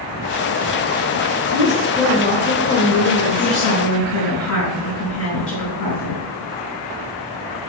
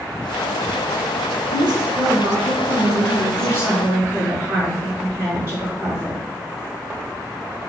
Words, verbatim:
These biological molecules are somewhere further apart from the companionship of other.